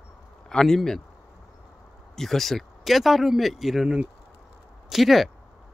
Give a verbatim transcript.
아니면 이것을 깨달음에 이르는 길에